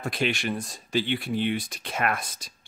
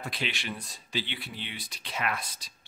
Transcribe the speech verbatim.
applications that you can use to cast